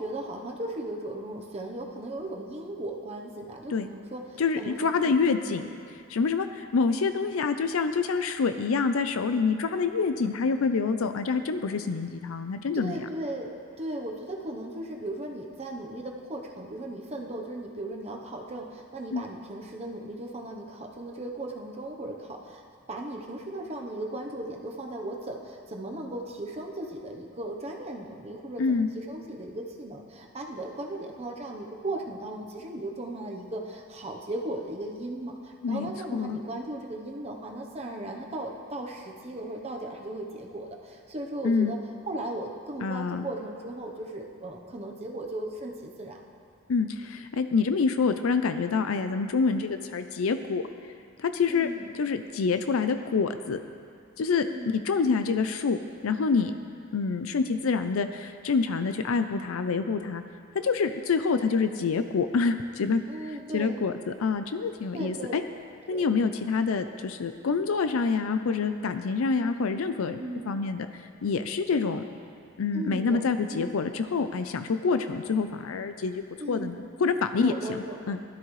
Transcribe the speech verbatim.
觉得好像就是有一种这种旋律，有可能有一种因果关系的，就对，比如说，就是抓得越紧，什么什么某些东西啊，就像就像水一样在手里，你抓得越紧，它又会流走啊，这还真不是心灵鸡汤，它真就那样。对对对，我觉得可能就是，比如说你在努力的过程，比如说你奋斗，就是你比如说你要考证，那你把你平时的努力就放到你考证的这个过程中，或者考。把你平时的这样的一个关注点都放在我怎怎么能够提升自己的一个专业能力，或者怎么提升自己的一个技能，把你的关注点放到这样的一个过程当中，其实你就种上了一个好结果的一个因嘛。然后那这样的话，你关注这个因的话，那自然而然它到到时机了或者到点儿就会结果的。所以说，我觉得后来我更关注过程之后，就是呃，可能结果就顺其自然。嗯，哎，你这么一说，我突然感觉到，哎呀，咱们中文这个词儿“结果”。它其实就是结出来的果子，就是你种下这个树，然后你嗯顺其自然的、正常的去爱护它、维护它，它就是最后它就是结果，结了结了果子啊，真的挺有意思。哎，那你有没有其他的就是工作上呀，或者感情上呀，或者任何方面的，也是这种嗯没那么在乎结果了之后，哎享受过程，最后反而结局不错的呢？或者反例也行，嗯。